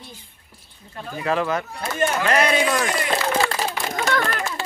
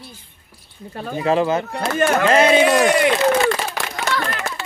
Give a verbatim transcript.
निकालो बाहर। Very good.